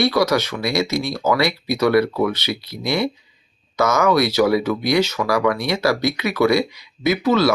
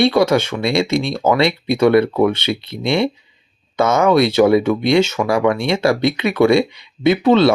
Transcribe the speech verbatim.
এই কথা শুনে তিনি অনেক পিতলের কলসি কিনে তা ওই জলে ডুবিয়ে সোনা বানিয়ে তা বিক্রি করে বিপুল